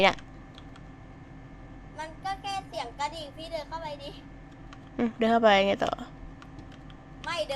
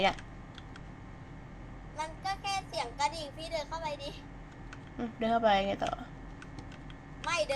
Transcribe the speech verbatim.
เนี่ยมันก็แค่เสียงกระดิ่งพี่เดินเข้าไปดิเดินเข้าไปไงต่อไม่